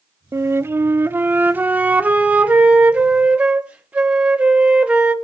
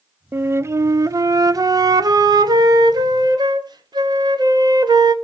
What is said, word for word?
(no speech)